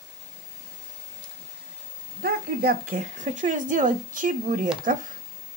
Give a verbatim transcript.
Так, ребятки, хочу я сделать чебуреков.